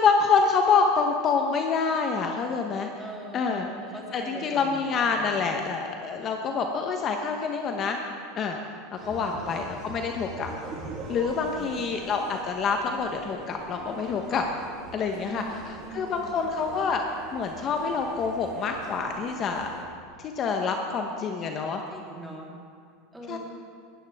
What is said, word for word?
บางคนเขาบอกตรง ๆ ไม่ได้อะ เข้าใจไหม เออ เออ เข้าใจแต่จริง ๆ เรามีงานนั่นแหละ แต่เราก็บอก เออ ๆ จ่ายค่าแค่นี้ก่อนนะ อา เราก็วางไป เราก็ไม่ได้โทรกลับ หรือบางทีเราอาจจะรับแล้วบอกเดี๋ยวโทรกลับ เราก็ไม่โทรกลับ อะไรอย่างเงี้ยค่ะ คือบางคนเขาก็เหมือนชอบให้เราโกหกมากกว่าที่จะ ที่จะรับความจริงอะเนาะ จริงเนาะ เอใช่ อ